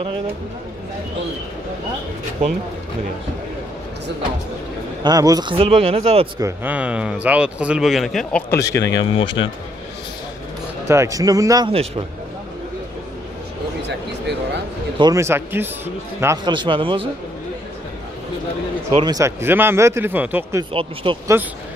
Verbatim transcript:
Polni? Ha, bu o'zi qizil bo'lgan, zavodskoy. Ha, zavod qizil bo'lgan ekan, oq qilishgan ekan bu mashinani. Tak, shunda bundan narxi nechi pul? to'rt ming sakkiz yuz beraveramiz. to'rt ming sakkiz yuz narx qilishmadimi o'zi? to'rt ming sakkiz yuz. Mana bu telefon to'qqiz yuz oltmish to'qqiz